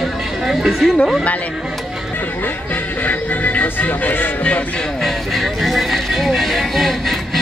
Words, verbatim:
Y sí, ¿no? Vale.